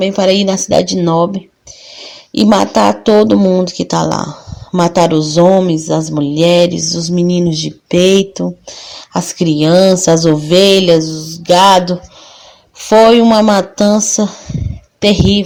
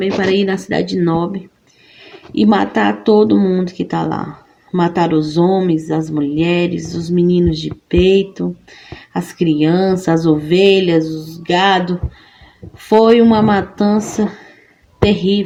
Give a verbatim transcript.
vem para ir na cidade nobre e matar todo mundo que está lá. Matar os homens, as mulheres, os meninos de peito, as crianças, as ovelhas, os gado. Foi uma matança terrível.